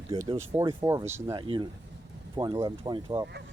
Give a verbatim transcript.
Good. There was forty-four of us in that unit, twenty eleven, twenty twelve.